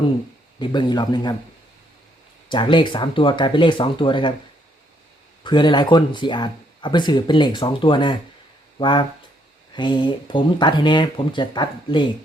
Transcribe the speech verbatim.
ไปเบิ่งอีกรอบนึงครับจากเลขสามตัวกลายเป็นเลขสองตัวนะครับเพื่อหลายๆคนสิอาจเอาไปสื่อเป็นเลขสองตัวนะว่าให้ผมตัดให้แน่ผมจะตัดเลข